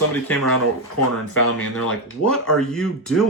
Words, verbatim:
Somebody came around a corner and found me, and they're like, what are you doing?